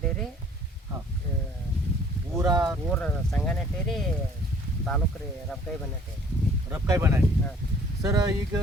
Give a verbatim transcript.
dairy ಊರ ಊರ ಸಂಗನಟ್ಟೇರಿ ತಾಲೂಕು ರೀ ರಬಕಾಯಿ ಬನ್ನಟ್ಟೇರಿ ರಬಕಾಯಿ ಬನ್ನಟ್ಟಿ ಹಾಂ ಸರ್ ಈಗ